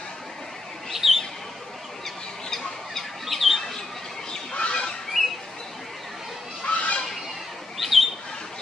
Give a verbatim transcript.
(no speech)